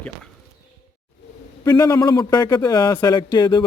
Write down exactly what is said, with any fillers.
വെക്കുക. പിന്നെ നമ്മൾ മുട്ടയൊക്കെ സെലക്ട് ചെയ്ത്